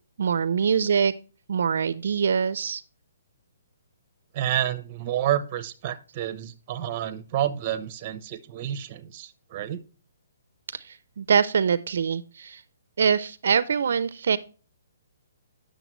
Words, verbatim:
More music, more ideas. And more perspectives on problems and situations, right? Definitely. If everyone thinks